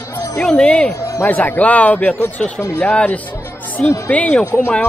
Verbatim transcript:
E o N E M, mais a Gláubia, todos os seus familiares, se empenham com o maior